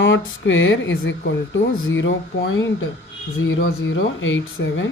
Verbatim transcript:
naught square is equal to zero point zero zero eight seven